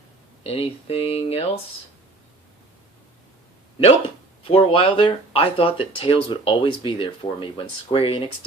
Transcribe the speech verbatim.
Anything else? Nope! For a while there, I thought that Tails would always be there for me when Square Enix